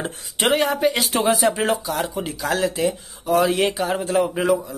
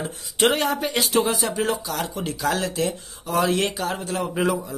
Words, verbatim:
चलो यहाँ पे इस टोकन से अपने लोग कार को निकाल लेते हैं और ये कार मतलब अपने लोग